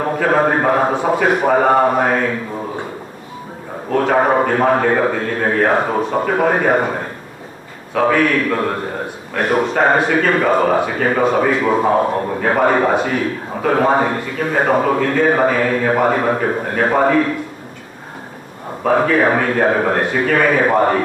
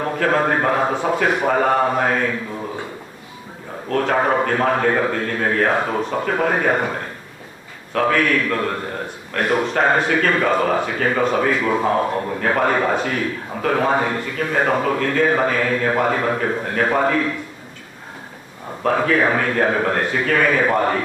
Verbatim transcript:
मुख्यमंत्री बना तो सबसे पहला मैं वो चार्टर ऑफ डिमांड लेकर दिल्ली में गया, तो सबसे पहले दिया था मैंने सभी, मैं तो उस टाइम में सिक्किम का बोला, सिक्किम का सभी गोरखाओं नेपाली भाषी, हम तो वहाँ नहीं, सिक्किम में तो हम लोग इंडियन बने हैं, नेपाली बन के नेपाली बन के हम इंडिया में बने, सिक्किम में नेपाली